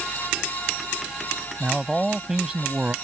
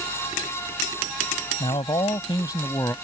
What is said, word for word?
Now, of all things in the world,